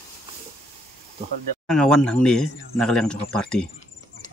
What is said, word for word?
Tuh, ngawan nang ni, nakaliang juga party.